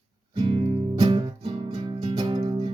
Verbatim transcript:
(no speech)